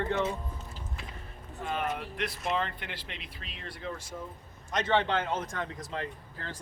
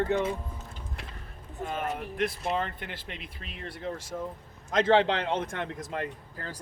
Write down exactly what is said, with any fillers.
ago. Uh, this barn finished maybe three years ago or so. I drive by it all the time because my parents